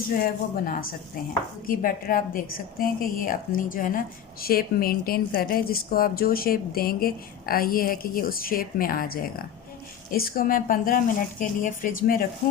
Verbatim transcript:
जो है वो बना सकते हैं, क्योंकि बैटर आप देख सकते हैं कि ये अपनी जो है ना शेप मेंटेन कर रहा है। जिसको आप जो शेप देंगे ये है कि ये उस शेप में आ जाएगा। इसको मैं पंद्रह मिनट के लिए फ्रिज में रखूँ।